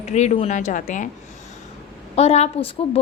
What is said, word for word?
trade होना चाहते हैं और आप उसको